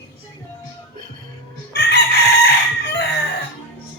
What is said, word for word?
(no speech)